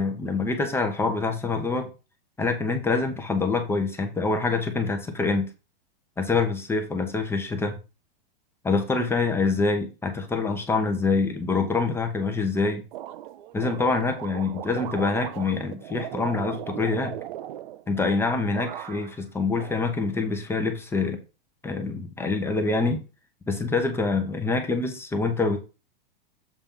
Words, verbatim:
لمّا جيت أسأل على الحوار بتاع السفر دوّة، قال لك إن أنت لازم تحضّر لها كويس، يعني أنت أول حاجة تشوف أنت هتسافر إمتى، هتسافر في الصيف والّا هتسافر في الشتا، هتختار الفنادق إزاي، هتختار الأنشطة عاملة إزاي، الprogram بتاعك هيبقى ماشي إزاي، لازم طبعًا هناك يعني أنت لازم تبقى هناك ويعني في احترام للعادات والتقاليد هناك. أنت أي نعم هناك في في إسطنبول في أماكن بتلبس فيها لبس آمم قليل الأدب يعني، بس أنت لازم تبقى هناك لابس وأنت